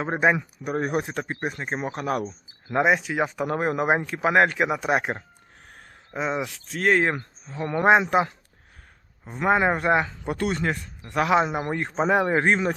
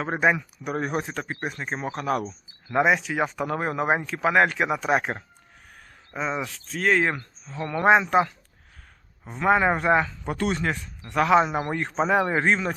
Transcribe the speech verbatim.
Добрий день, дорогі гості та підписники мого каналу. Нарешті я встановив новенькі панельки на трекер. З цього моменту в мене вже потужність загальна моїх панелей рівно